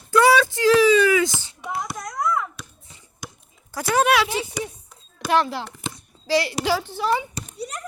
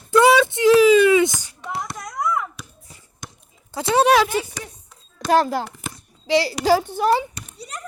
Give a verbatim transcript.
dört yüz. Daha devam. Kaça kadar yapacak? beş yüz. Tamam tamam. dört yüz on.